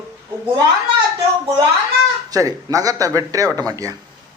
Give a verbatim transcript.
சரி, நகத்தை வெட்டே வெட்ட மாட்டியா?